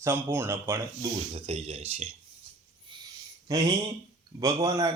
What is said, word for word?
સંપૂર્ણપણે દૂર થઈ જાય છે. અહીં ભગવાન